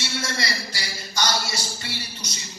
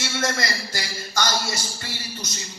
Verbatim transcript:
Posiblemente hay espíritus